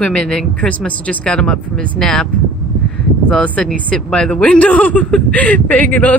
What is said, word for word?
Women, and Chris must have just got him up from his nap. Because all of a sudden he's sitting by the window, banging on